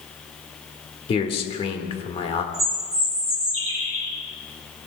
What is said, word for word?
Tears streamed from my eyes.